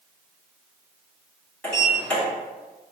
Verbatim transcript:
(no speech)